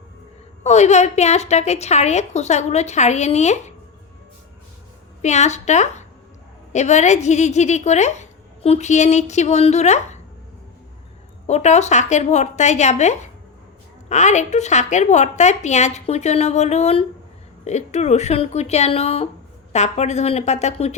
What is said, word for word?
ওইভাবে পেঁয়াজটাকে ছাড়িয়ে খোসাগুলো ছাড়িয়ে নিয়ে পেঁয়াজটা এবারে ঝিরিঝিরি করে কুচিয়ে নিচ্ছি বন্ধুরা। ওটাও শাকের ভর্তায় যাবে। আর একটু শাকের ভর্তায় পেঁয়াজ কুচোনো বলুন, একটু রসুন কুচানো, তারপরে ধনেপাতা কুচানো